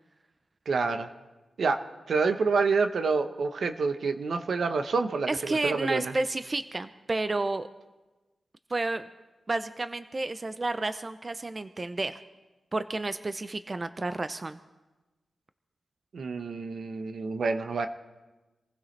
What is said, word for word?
Claro. Ya, te doy por válida, pero objeto de que no fue la razón por la que Es secuestró que la no peruana. especifica, pero fue básicamente esa es la razón que hacen entender, porque no especifican otra razón. Mm, bueno, va.